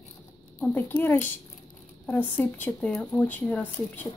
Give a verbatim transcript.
Вот такие рассыпчатые, очень рассыпчатые.